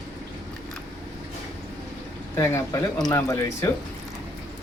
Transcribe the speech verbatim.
തേങ്ങാപ്പാൽ ഒന്നാം പാൽ ഒഴിച്ചു.